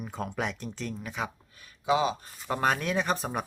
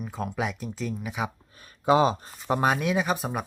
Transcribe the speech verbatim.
ของแปลกจริงๆนะครับก็ประมาณนี้นะครับสำหรับ